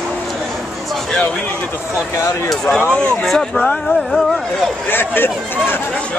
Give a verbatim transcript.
Yeah, we need to get the fuck out of here, Rob. What's up, Brian? Hey, all right.